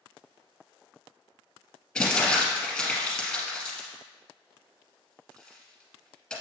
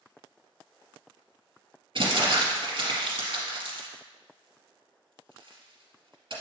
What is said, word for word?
(no speech)